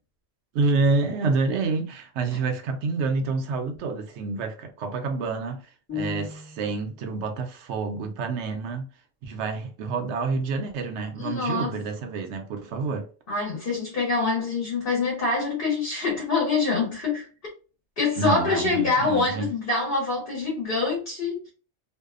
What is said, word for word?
É, adorei. A gente vai ficar pingando então o sábado todo, assim, vai ficar Copacabana, é, Centro, Botafogo, Ipanema. A gente vai rodar o Rio de Janeiro, né? Vamos de Uber Nossa. dessa vez, né? Por favor. Ai, se a gente pegar o ônibus, a gente não faz metade do que a gente tá planejando. Porque só Não, pra realmente, chegar o ônibus imagina. dá uma volta gigante.